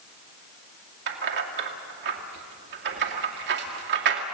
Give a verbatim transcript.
(no speech)